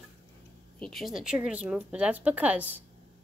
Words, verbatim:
Features the trigger doesn't move, but that's because